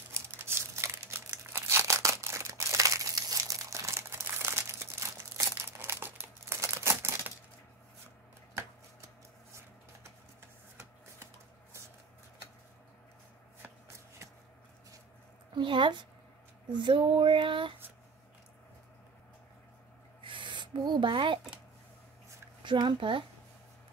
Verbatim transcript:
We have Zora, Spoolbot, Drampa,